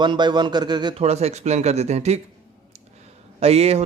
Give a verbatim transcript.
One by one कर करके थोड़ा सा एक्सप्लेन कर देते हैं, ठीक। ये